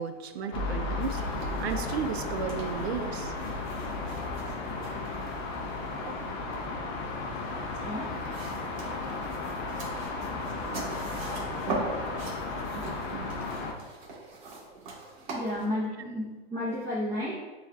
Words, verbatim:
watch multiple times and still discover new layers. Yeah, multi- multiple line